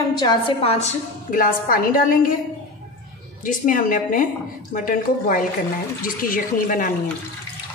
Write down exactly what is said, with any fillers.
हम चार से पाँच गिलास पानी डालेंगे, जिसमें हमने अपने मटन को बॉईल करना है, जिसकी यखनी बनानी है।